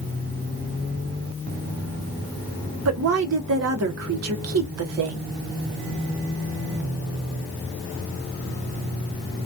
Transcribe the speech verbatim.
But why did that other creature keep the thing?